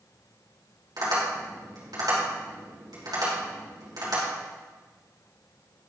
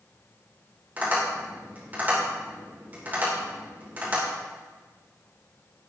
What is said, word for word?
(no speech)